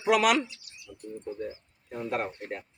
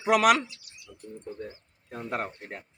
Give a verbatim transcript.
প্রমাণ তুমি তো যে কেমন দাঁড়াও এটা